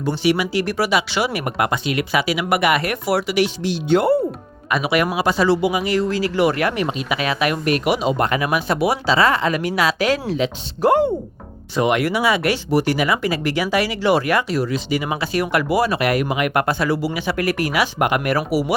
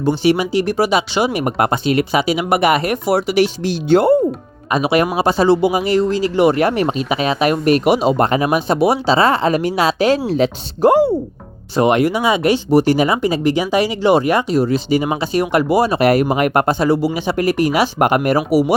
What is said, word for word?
Bong Siman T V Production may magpapasilip sa atin ng bagahe for today's video. Ano kayang mga pasalubong ang iuwi ni Gloria? May makita kaya tayong bacon o baka naman sabon? Tara, alamin natin. Let's go! So ayun na nga guys, buti na lang pinagbigyan tayo ni Gloria. Curious din naman kasi yung kalbo, ano kaya yung mga ipapasalubong niya sa Pilipinas? Baka merong kumot